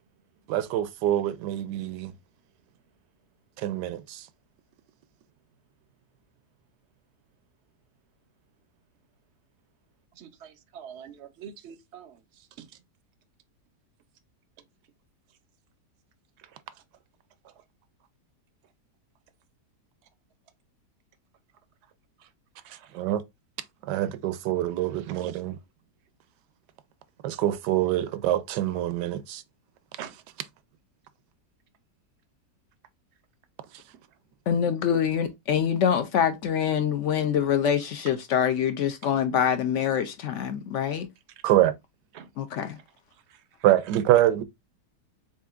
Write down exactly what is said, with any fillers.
Let's go forward maybe ten minutes. To place call on your Bluetooth phone. Well, I had to go forward a little bit more than. Let's go forward about ten more minutes. And the good, you and you don't factor in when the relationship started. You're just going by the marriage time, right? Correct. Okay. Correct. Because